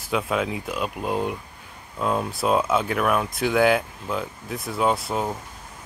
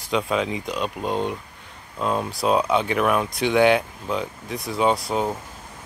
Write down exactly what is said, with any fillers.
stuff that I need to upload. Um, so I'll get around to that. But this is also